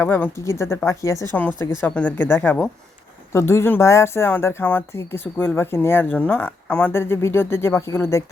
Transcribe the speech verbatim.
এবং কী কী জাতের পাখি আছে সমস্ত কিছু আপনাদেরকে দেখাবো। তো দুইজন ভাই আসছে আমাদের খামার থেকে কিছু কোয়েল পাখি নেওয়ার জন্য। আমাদের যে ভিডিওতে যে পাখিগুলো দেখতে